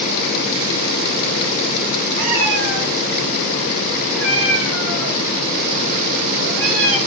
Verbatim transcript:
(no speech)